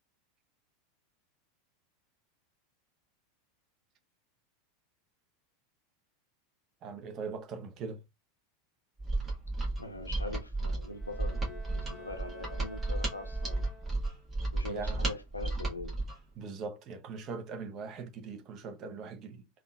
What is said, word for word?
اعمل ايه طيب اكتر من كده؟ انا مش عارف ايه الفترة اللي شغال عليها، انا بتاع الصيانة مش يعني عارف بالك من. بالظبط، يعني كل شويه بتقابل واحد جديد، كل شويه بتقابل واحد جديد.